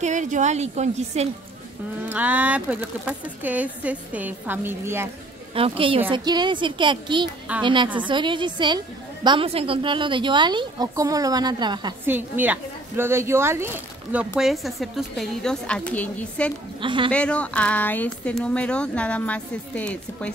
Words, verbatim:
¿Qué ver Joali con Giselle? Mm, ah, pues lo que pasa es que es este familiar. Ok, o sea, o sea quiere decir que aquí ajá. en Accesorios Giselle vamos a encontrar lo de Joali o cómo lo van a trabajar. Sí, mira, lo de Joali lo puedes hacer tus pedidos aquí en Giselle, ajá. pero a este número nada más este se puede